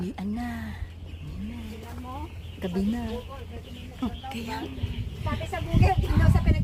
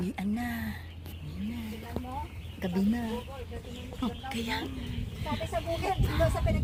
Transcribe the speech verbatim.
Uwian na. Gabi na. Oh, kaya. Sabi sa Google, sa pinag